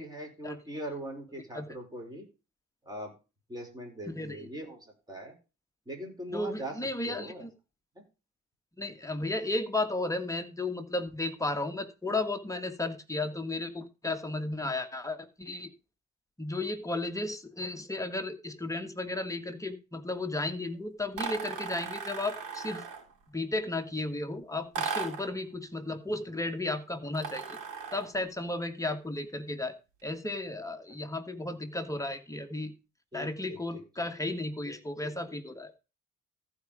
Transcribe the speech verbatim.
है कि वो टीयर वन के छात्रों को ही प्लेसमेंट दे देंगे, ये हो सकता है, लेकिन तुम वहां जा सकते हो। नहीं भैया, लेकिन नहीं भैया एक बात और है, मैं जो मतलब देख पा रहा हूँ, मैं थोड़ा बहुत मैंने सर्च किया तो मेरे को क्या समझ में आया कि जो ये कॉलेजेस से अगर स्टूडेंट्स वगैरह लेकर के मतलब वो जाएंगे भी, वो तब भी लेकर के जाएंगे जब आप सिर्फ बीटेक ना किए हुए हो, आप उसके ऊपर भी कुछ मतलब पोस्ट ग्रेड भी आपका होना चाहिए, तब शायद संभव है कि आपको लेकर के जाए। ऐसे यहाँ पे बहुत दिक्कत हो रहा है कि अभी डायरेक्टली कोर का है ही नहीं कोई स्कोप, ऐसा फील हो रहा है।